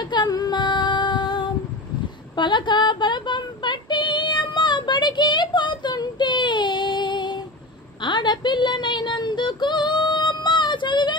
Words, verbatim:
పలక బలపం పట్టి అమ్మ బడికి పోతుంటే ఆడపిల్లనైనందుకు